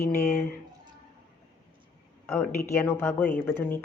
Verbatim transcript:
ને ડીટીયાનો ભાગ હોય એ બધું નીકળી